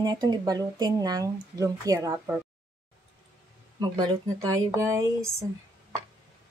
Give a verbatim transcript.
na itong ibalutin ng lumpia wrapper. Magbalot na tayo, guys.